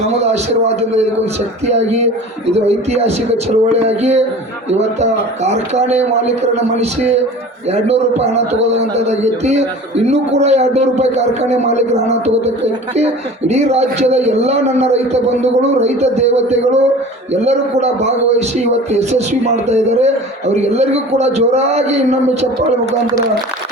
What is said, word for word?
ನಮ್ಮದ ಆಶೀರ್ವಾದದಿಂದ ಇದಕ್ಕೊಂದು ಶಕ್ತಿಯಾಗಿ ಇದು ಐತಿಹಾಸಿಕ ಚಳವಳಿಯಾಗಿ ಇವತ್ತ ಕಾರ್ಖಾನೆ ಮಾಲೀಕರನ್ನ ಮಣಿಸಿ ಎರಡು ನೂರು ರೂಪಾಯಿ ಹಣ ತಗೋದಂಥದ್ದಾಗೈತಿ. ಇನ್ನೂ ಕೂಡ ಎರಡು ನೂರು ರೂಪಾಯಿ ಕಾರ್ಖಾನೆ ಮಾಲೀಕರ ಹಣ ತಗೋದಕ್ಕೆ ಇಡೀ ರಾಜ್ಯದ ಎಲ್ಲ ನನ್ನ ರೈತ ಬಂಧುಗಳು, ರೈತ ದೇವತೆಗಳು ಎಲ್ಲರೂ ಕೂಡ ಭಾಗವಹಿಸಿ ಇವತ್ತು ಯಶಸ್ವಿ ಮಾಡ್ತಾ ಇದ್ದಾರೆ. ಅವರಿಗೆಲ್ಲರಿಗೂ ಕೂಡ ಜೋರಾಗಿ ಇನ್ನೊಮ್ಮೆ ಚಪ್ಪಾಳೆ ಮುಖಾಂತರ